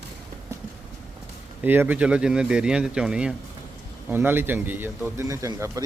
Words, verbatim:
ਇਹ ਆ ਵੀ ਚਲੋ ਜਿੰਨੇ ਡੇਅਰੀਆਂ 'ਚ ਚੋਣੀ ਆ ਉਹਨਾਂ ਲਈ ਚੰਗੀ ਆ, ਦੁੱਧ ਨੇ ਚੰਗਾ ਪਰ